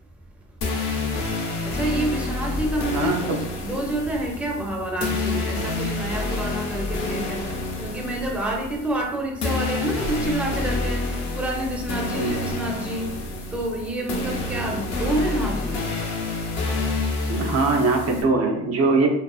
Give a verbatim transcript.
अच्छा ये विश्वनाथ जी का मतलब दो जगह है क्या वहाँ वाराणसी में, ऐसा कुछ नया पुराना करके प्लेस है? क्योंकि मैं जब आ रही थी तो ऑटो रिक्शा वाले हैं ना तो चिल्लाते रहते हैं पुराने विश्वनाथ जी ने विश्वनाथ जी, तो ये मतलब क्या दो है वहाँ? हाँ यहाँ पे दो है, जो एक